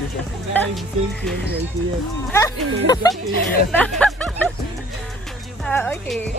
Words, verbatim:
Ah, okay.